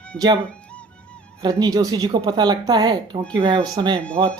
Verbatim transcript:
जब रजनी जोशी जी को पता लगता है, क्योंकि वह उस समय बहुत